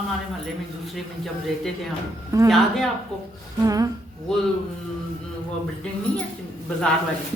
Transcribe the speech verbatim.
हमारे मोहल्ले में दूसरे में जब रहते थे हम, याद है आपको वो वो बिल्डिंग नहीं है बाजार वाली,